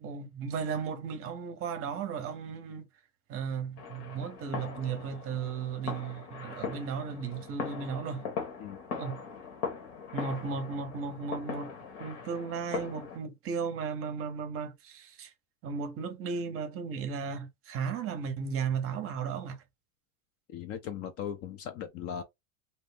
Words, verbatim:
Ồ, vậy là một mình ông qua đó rồi ông ờ, muốn từ lập nghiệp rồi từ định ở bên đó rồi định cư bên đó rồi. Ừ. Ồ, một một một một một một tương lai, một mục tiêu mà mà mà mà mà một nước đi mà tôi nghĩ là khá là mạnh dạn và táo bạo đó ông ạ. Thì nói chung là tôi cũng xác định là